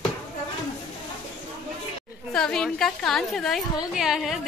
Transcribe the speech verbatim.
तो अभी इनका कान खुदाई हो गया है।